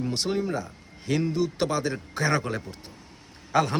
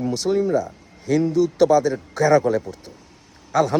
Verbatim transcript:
মুসলিমরা হিন্দুত্ববাদের ঘেরাকলে পড়তো। আলহামদুলিল্লাহ